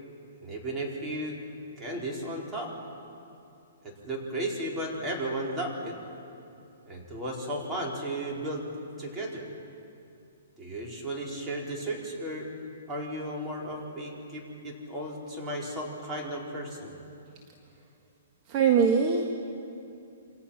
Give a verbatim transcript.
and even a few candies on top. It looked crazy, but everyone loved it. And it was so fun to build together. Do you usually share desserts, or are you more of a keep it all to myself kind of person? For me,